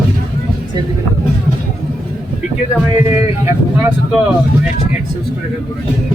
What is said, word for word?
বিকেজ আমি এক মাস তো এক্সেস করে ফেলবো।